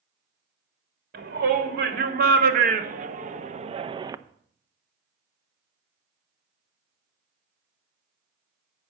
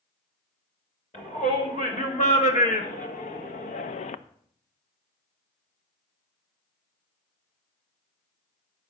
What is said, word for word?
of the humanities.